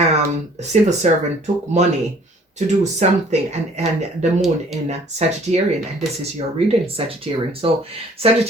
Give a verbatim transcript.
um, civil servant took money to do something, and, and the moon in Sagittarian, and this is your reading, Sagittarian. So Sagittarian